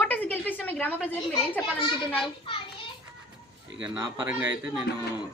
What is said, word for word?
ఓటేసి గెలిపించిన మీ గ్రామ ప్రజలకు మీరు ఏం చెప్పాలనుకుంటున్నారు? ఇక నా పరంగా అయితే నేను